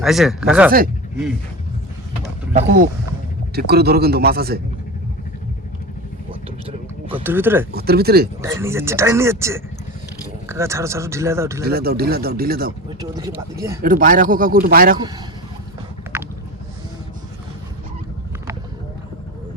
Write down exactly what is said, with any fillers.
আইছে কাকা আছে হুম রাখো ঠিক করে ধরো কিন্তু মাছ আছে গর্তের ভিতরে গর্তের ভিতরে টাইম নিয়ে যাচ্ছে টাইম নিয়ে যাচ্ছে কাকা ছাড়ো ছাড়ো ঢিলা দাও ঢিলা দাও ঢিলা দাও ঢিলা দাও একটু ওদিকে বাদ দিয়ে একটু বাইরে রাখো কাকু একটু বাইরে রাখো